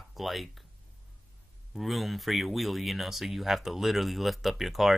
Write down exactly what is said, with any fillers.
like room for your wheel, you know, so you have to literally lift up your car